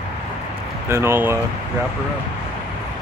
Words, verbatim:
And I'll uh, wrap her up.